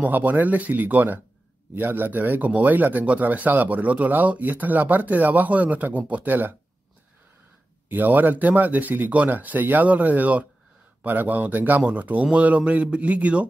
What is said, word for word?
Vamos a ponerle silicona. Ya la T V, como veis, la tengo atravesada por el otro lado y esta es la parte de abajo de nuestra compostela. Y ahora el tema de silicona, sellado alrededor, para cuando tengamos nuestro humo del hombre líquido,